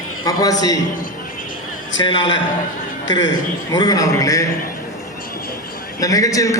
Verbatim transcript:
கப்பாசி செயலாளர் திரு முருகன் அவர்களே, இந்த நிகழ்ச்சியில்